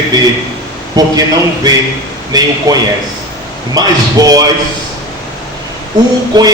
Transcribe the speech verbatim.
vê, porque não vê nem o conhece. Mas vós o conheceis.